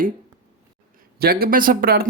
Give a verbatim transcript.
जग में सब प्रार्थना